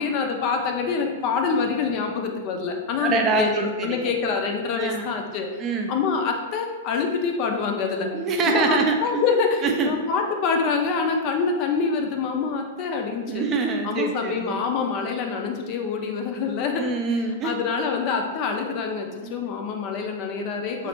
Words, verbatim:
நான் அத பார்த்தங்காட்டி எனக்கு பாடல் வரிகள் ஞாபகத்துக்கு வரல. ஆனா அடடா! என் சரி, சரி. பொண்ணு கேட்கிறா ரெண்டரை அ. வயசு தான் ஆச்சு. ம். அம்மா அத்தை அழுதுட்டே பாடுவாங்க அதுல. பாட்டு பாடுறாங்க. ஆனா கண்ல தண்ணி வருதுமா, அம்மா அத்தை அப்டின்ச்சு. ஆமா சரி, சாமி சரி. மாமா மழையில நனஞ்சுட்டே ஓடி வராருல்ல. ம், ம். அதனால வந்து அத்தை அழுகுறாங்க. அச்சச்சோ! மாமா மழையில நனையிறாரே!